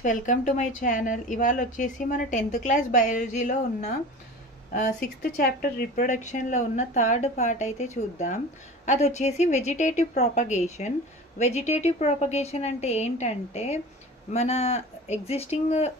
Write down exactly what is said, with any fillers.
Welcome to my channel. ఇవాళ వచ్చేసి మన టెన్త్ క్లాస్ బయాలజీలో ఉన్న సిక్స్త్ చాప్టర్ రిప్రొడక్షన్లో ఉన్న థర్డ్ పార్ట్ అయితే చూద్దాం. అది వచ్చేసి వెజిటేటివ్ ప్రాపగేషన్. వెజిటేటివ్ ప్రాపగేషన్ అంటే ఏంటంటే మన ఎగ్జిస్టింగ్